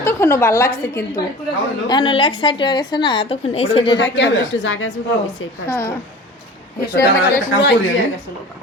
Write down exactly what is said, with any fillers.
এতক্ষণও ভালো লাগছে কিন্তু এখন এক সাইড হয়ে গেছে না এতক্ষণ এই সাইডে একটু জায়গা জুড়ে হয়েছে